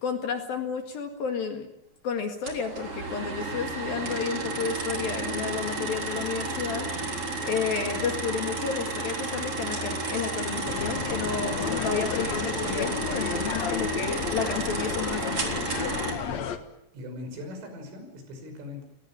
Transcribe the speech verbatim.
contrasta mucho con, el, con la historia, porque cuando yo estoy estudiando ahí un poco de historia en una de las materias de la universidad, eh, descubrí mucho de la historia católica en la que, en la que me enseñó, que no, no había aprendido en el colegio, pero lo que la canción hizo más. ¿Y lo menciona esta canción específicamente?